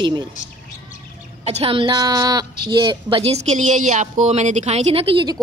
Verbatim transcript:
Female. अच्छा हम ना ये बजिस के लिए ये आपको मैंने दिखाई थी ना कि ये जो